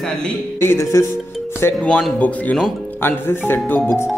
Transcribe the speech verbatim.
This is set one books, you know, and this is set two books.